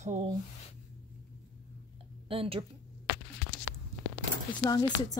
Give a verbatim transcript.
hole under, as long as it's